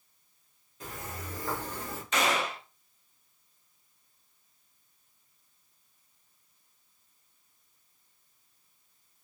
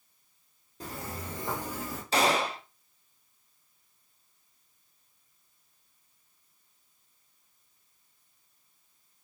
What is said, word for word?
(no speech)